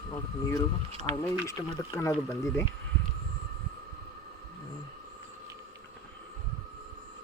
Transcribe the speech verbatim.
ನೋಡಿ ನೀರು ಆಗಲೇ ಇಷ್ಟು ಮಟ್ಟಕ್ಕೆ ಅನ್ನೋದು ಬಂದಿದೆ.